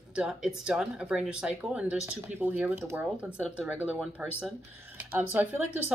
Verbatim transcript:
done, it's done, a brand new cycle, and there's two people here with the world instead of the regular one person. Um, so I feel like there's